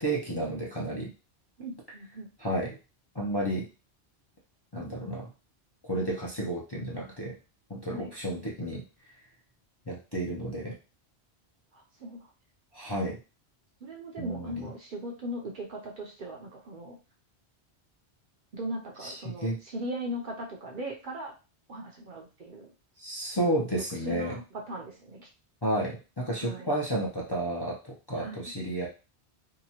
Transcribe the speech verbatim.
定期なのでかなり、はい、あんまり、なんだろうな、これで稼ごうっていうんじゃなくて、本当にオプション的にやっているので、あ、そうなんです。はい、それもでも、あの、仕事の受け方としては、なんかその、どなたか、その、知り合いの方とかでからお話もらうっていう、そうですね。パターンですよね、きっはい。なんか出版社の方とかと知り合